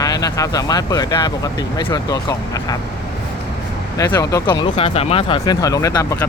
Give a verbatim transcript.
นะครับสามารถเปิดได้ปกติไม่ชนตัวกล่องนะครับในส่วนของตัวกล่องลูกค้าสามารถถอดขึ้นถอดลงได้ตามปก